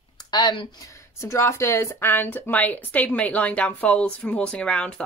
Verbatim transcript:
um, some drafters and my stablemate lying down foals from horsing around that